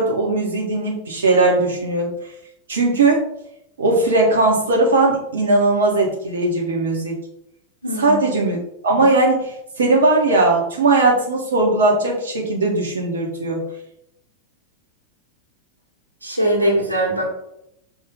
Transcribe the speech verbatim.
O müziği dinleyip bir şeyler düşünüyorum. Çünkü o frekansları falan inanılmaz etkileyici bir müzik. Hı hı. Sadece müzik ama yani seni var ya tüm hayatını sorgulatacak şekilde düşündürtüyor. Şey de güzel bak.